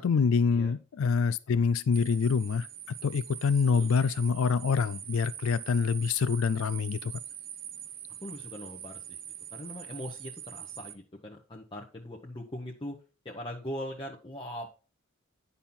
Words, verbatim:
Tuh mending, Iya. eee, streaming sendiri di rumah atau ikutan Mhm. nobar sama orang-orang biar kelihatan lebih seru dan rame gitu, Kak? Aku lebih suka nobar sih gitu, karena memang emosinya itu terasa gitu kan antar kedua pendukung itu tiap ada gol kan, wah